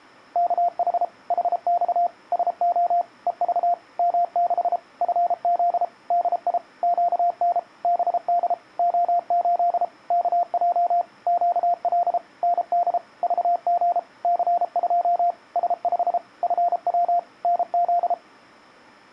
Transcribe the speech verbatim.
(no speech)